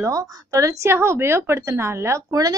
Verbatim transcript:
தொடர்ச்சியாக உபயோகப்படுத்தினால குழந்தை